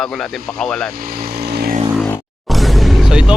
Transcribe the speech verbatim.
bago natin pakawalan. So ito